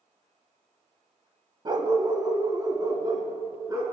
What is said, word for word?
(no speech)